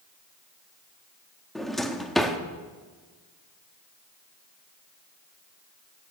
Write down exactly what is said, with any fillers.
(no speech)